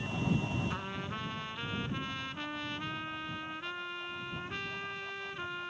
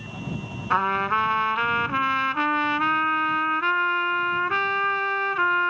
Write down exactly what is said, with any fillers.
(no speech)